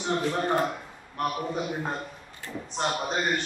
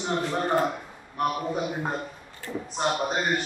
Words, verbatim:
నిజంగా మా ప్రభుత్వం నిన్న సార్ భద్రగిరి